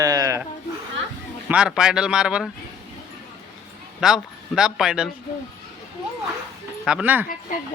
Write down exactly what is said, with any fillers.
मार पायडल मार बर दाब दाब पायडल दाब ना